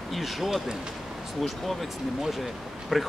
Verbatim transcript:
І жоден службовець не може приходити.